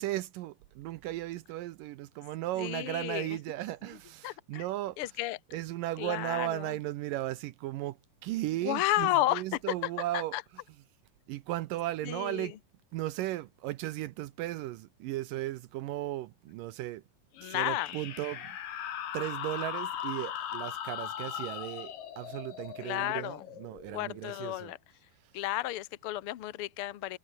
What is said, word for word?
esto? Nunca había visto esto. Y uno es como, no, sí. Una granadilla. No, es, que, es una claro. guanábana. Y nos miraba así como, ¿qué? ¡Wow! ¿Qué es esto? ¡Wow! ¿Y cuánto vale? Sí. No, vale, no sé, ochocientos pesos. Y eso es como, no sé, cero punto tres dólares. Y las caras que hacía de absoluta increíble. Claro, no, era cuarto de dólar. Claro, y es que Colombia es muy rica en variedad